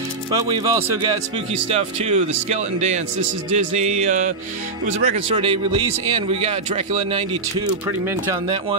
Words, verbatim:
But we've also got spooky stuff too. The Skeleton Dance. This is Disney. Uh, it was a Record Store Day release, and we got Dracula ninety-two. Pretty mint on that one.